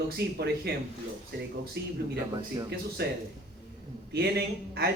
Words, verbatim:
Celecoxib, por ejemplo, celecoxib, lumiracloxib, ¿qué sucede? Tienen